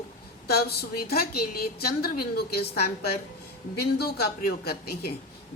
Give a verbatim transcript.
तब सुविधा के लिए चंद्र बिंदु के स्थान पर बिंदु का प्रयोग करते हैं।